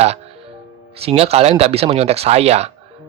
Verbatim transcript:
sehingga kalian tidak bisa menyontek saya.